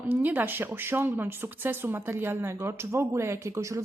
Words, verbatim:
Nie da się osiągnąć sukcesu materialnego, czy w ogóle jakiegoś